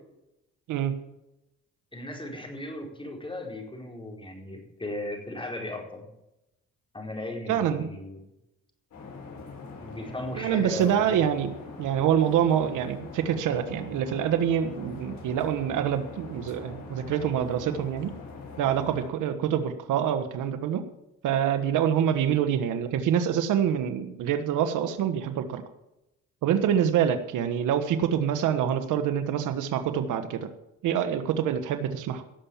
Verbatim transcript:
مم. الناس اللي بيحبوا يقروا كتير وكده بيكونوا يعني في, في الأدبي أكتر عن العلمي فعلا. وال... وبيفهموا فعلا بس الحاجة. ده يعني يعني هو الموضوع ما يعني فكرة شغف، يعني اللي في الأدبي بيلاقوا إن أغلب ز- ذاكرتهم ولا دراستهم يعني لها علاقة بالكتب والقراءة والكلام ده كله، فبيلاقوا إن هم بيميلوا ليها يعني. لكن في ناس أساسا من غير دراسة أصلا بيحبوا القراءة. طب أنت بالنسبة لك يعني لو في كتب مثلا، لو هنفترض إن أنت مثلا هتسمع كتب بعد كده، إيه الكتب اللي تحب تسمعها؟